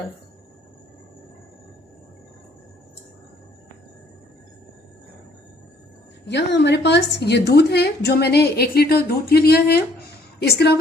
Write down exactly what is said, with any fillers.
यहाँ हमारे पास ये दूध है जो मैंने एक लीटर दूध लिया है। इसके अलावा